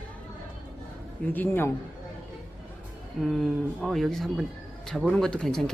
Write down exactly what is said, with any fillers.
유기농. 음, 어, 여기서 한번 잡아보는 것도 괜찮겠다.